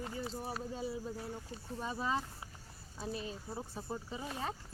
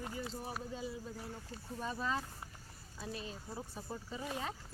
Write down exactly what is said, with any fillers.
Video જોવા બદલ બધાનો ખૂબ ખૂબ આભાર અને થોડોક સપોર્ટ કરો યાર.